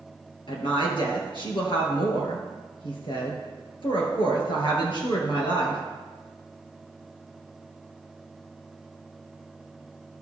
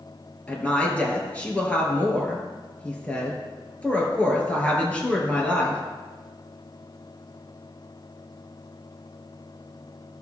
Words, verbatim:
"At my death she will have more," he said, "for of course I have insured my life."